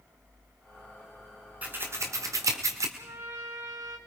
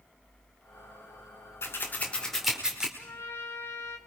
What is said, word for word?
(no speech)